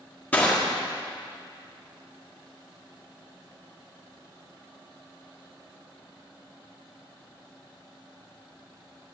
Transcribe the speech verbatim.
(no speech)